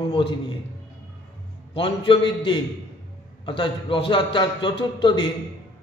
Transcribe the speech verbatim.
পূর্ণবতী নিয়ে। পঞ্চমীর দিন অর্থাৎ রথযাত্রার চতুর্থ দিন